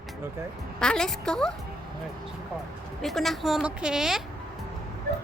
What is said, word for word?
Okay. But let's go. Alright, super car. We're gonna home, okay?